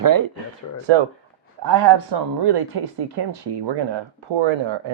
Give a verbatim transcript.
right? That's right. So I have some really tasty kimchi. We're gonna pour in our